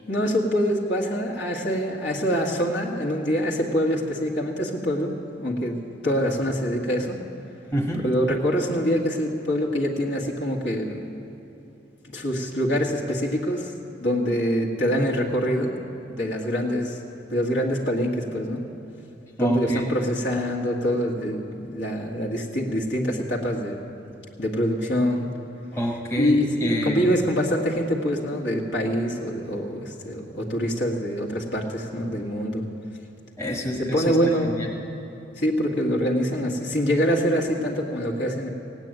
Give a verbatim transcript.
No, eso puedes, vas a, a, ese, a esa zona en un día, a ese pueblo específicamente, es un pueblo, aunque toda la zona se dedica a eso. Uh-huh. Pero lo recorres en un día, que es el pueblo que ya tiene así como que sus lugares específicos donde te dan el recorrido de las grandes, de los grandes palenques, pues, ¿no? Donde okay. lo están procesando, todas la, la disti- distintas etapas de, de producción. Okay. Y, y convives con bastante gente, pues, ¿no? Del país o, o, este, o turistas de otras partes, ¿no? Del mundo. Eso es, se pone eso bueno. Sí, porque lo organizan así, sin llegar a ser así tanto como lo que hacen